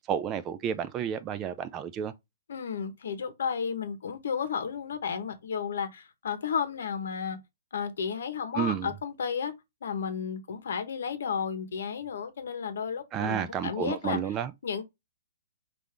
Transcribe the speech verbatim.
phụ cái này phụ kia, bạn có bao giờ bao giờ bạn thử chưa? Ừm, thì trước đây mình cũng chưa có thử luôn đó bạn. Mặc dù là, ờ, cái hôm nào mà, ờ, chị ấy hổng có ở Ừm. công ty á, là mình cũng phải đi lấy đồ giùm chị ấy nữa, cho nên là đôi lúc là mình À, cũng cặm cảm cụi một giác là mình luôn đó. những